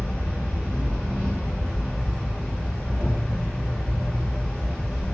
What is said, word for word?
(no speech)